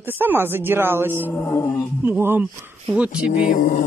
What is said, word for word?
Ты сама задиралась. Мам, вот тебе.